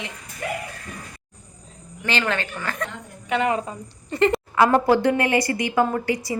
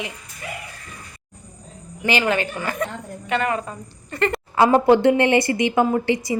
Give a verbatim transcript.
నేను కూడా పెట్టుకున్నా కనబడతాను. అమ్మ పొద్దున్నే లేచి దీపం ముట్టించింది.